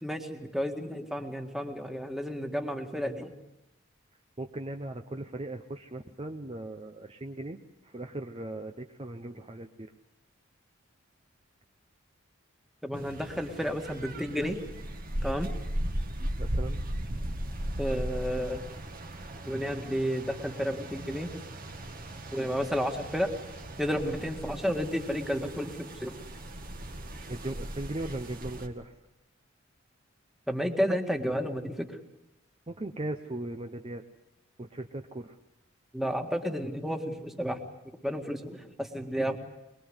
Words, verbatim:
ماشي، الجوائز دي مين هيدفعها؟ من جهة فاهم يا جدعان، لازم نجمع من الفرق دي. ممكن نعمل على كل فريق هيخش مثلا آه، عشرين جنيه، في الآخر آه، اللي يكسب هنجيب له حاجة كبيرة. طب احنا هندخل الفرقة مثلا ب ميتين جنيه، تمام؟ مثلا آه، ونعمل ايه؟ ندخل فرقة ب ميتين جنيه، ويبقى مثلا لو عشر فرق نضرب ميتين في عشرة وندي الفريق كسبان كل الفلوس دي. نديهم ألفين جنيه ولا نجيب لهم جايزة أحسن؟ طب ما ايه الجايزة اللي انت هتجيبها لهم؟ ما دي الفكرة. ممكن كاس وميداليات وتيشيرتات كورة. لا اعتقد ان هو في الفلوس تبعهم يبقى لهم فلوس، اصل دي